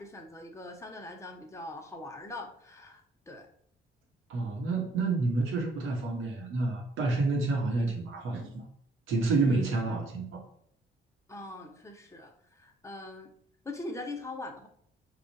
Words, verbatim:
选择一个相对来讲比较好玩儿的。对，哦，那那你们确实不太方便呀。那办申根签好像也挺麻烦的，仅次于美签了，情况。嗯，确实，嗯，尤其你在立陶宛的话。